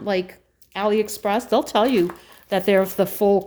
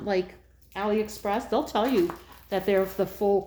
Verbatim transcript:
like AliExpress, they'll tell you that there's the full